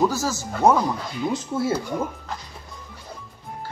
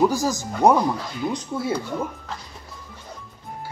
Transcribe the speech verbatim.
Todas as bolas, mano, não escorregou.